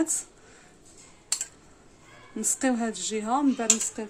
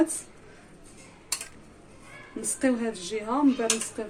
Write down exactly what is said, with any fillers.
نسقيو هاد الجهه ومن بعد نسقيو